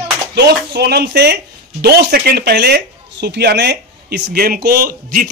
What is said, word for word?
दोस्त सोनम से दो सेकंड पहले सूफिया ने इस गेम को जीत